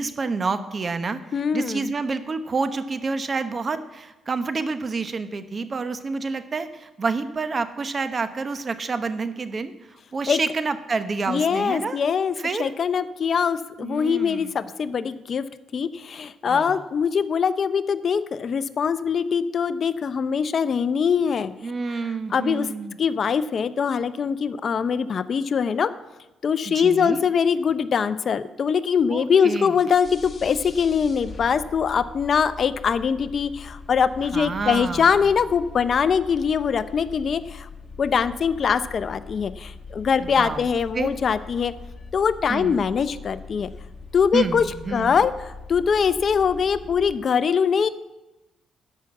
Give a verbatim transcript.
चीज़ पर नॉक किया ना, जिस चीज़ हुँ। में मैं बिल्कुल खो चुकी थी और शायद बहुत कंफर्टेबल पोज़ीशन पे थी और उसने मुझे लगता है वहीं पर आपको शायद आकर उस रक्षाबंधन के दिन वो एक शेकन अप कर दिया उसने, है यस, ना? यस फिर? शेकन अप किया उस वो ही मेरी हुँ, सबसे बड़ी गिफ्ट थी। अ, वाह! मुझे बोला कि अभी तो देख रिस्पॉन्सिबिलिटी तो देख हमेशा रहनी ही है। हुँ, अभी हुँ। उसकी वाइफ है तो हालाँकि उनकी अ, मेरी भाभी जो है ना, तो she is also ji, very good dancer. तो बोले कि मैं भी ओके। उसको बोलता कि तू पैसे के लिए नहीं, बस तू अपना एक आइडेंटिटी और अपनी जो एक पहचान है हाँ, ना वो बनाने के लिए, वो रखने के लिए वो डांसिंग क्लास करवाती है। घर पे आते वाव! हैं, वो फिर? जाती है, तो वो टाइम हुँ, मैनेज करती है। तू भी हुँ, कुछ हुँ। कर, तू तो ऐसे हो गई है पूरी घरेलू नहीं